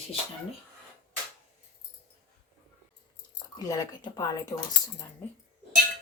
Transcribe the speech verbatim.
చేసినండి. పిల్లలకైతే పాలైతే వస్తుందండి.